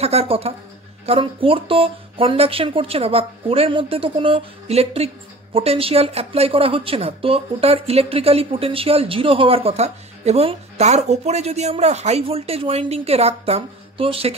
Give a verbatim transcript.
থাকার কথা, কারণ কোর তো কন্ডাকশন করছে না বা কোরের মধ্যে তো কোনো ইলেকট্রিক পোটেনশিয়াল অ্যাপ্লাই করা হচ্ছে না, তো ওটার ইলেকট্রিক্যালি পোটেনশিয়াল জিরো হওয়ার কথা। এবং তার ওপরে যদি আমরা হাই ভোল্টেজ ওয়াইন্ডিংকে রাখতাম তো